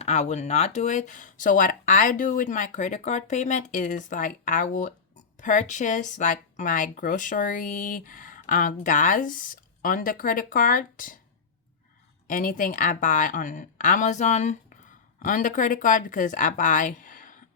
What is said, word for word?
I will not do it. So what I do with my credit card payment is like I will purchase like my grocery, uh, gas on the credit card. Anything I buy on Amazon on the credit card, because I buy